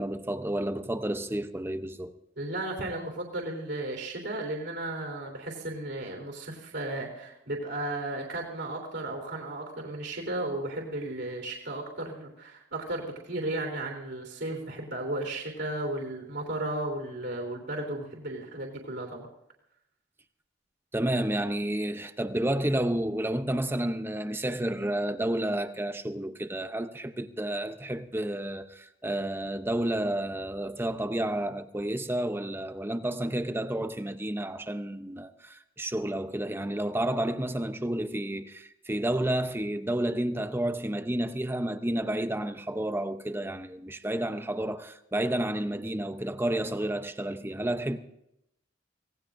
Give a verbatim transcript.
ما بتفضل ولا بتفضل الصيف ولا ايه بالظبط؟ لا انا فعلا بفضل ال- الشتاء، لان انا بحس ان إن الصيف آه، بيبقى كاتمة اكتر او خانقة اكتر من الشتاء، وبحب الشتاء اكتر اكتر بكتير يعني عن الصيف. بحب اجواء الشتاء والمطرة وال- والبرد، وبحب الحاجات دي كلها طبعا. تمام يعني. طب دلوقتي لو لو انت مثلا مسافر دولة كشغل وكده، هل تحب الد- هل تحب آه، دولة فيها طبيعة كويسة، ولا ولا انت اصلا كده كده هتقعد في مدينة عشان الشغل او كده؟ يعني لو اتعرض عليك مثلا شغل في في دولة في الدولة دي، انت هتقعد في مدينة فيها مدينة بعيدة عن الحضارة او كده، يعني مش بعيدة عن الحضارة، بعيدا عن المدينة او كده، قرية صغيرة هتشتغل فيها، هل هتحب